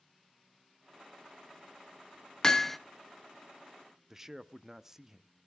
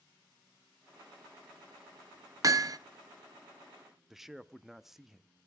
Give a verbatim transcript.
The sheriff would not see him.